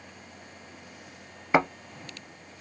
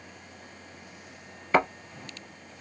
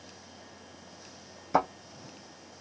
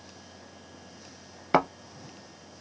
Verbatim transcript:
(no speech)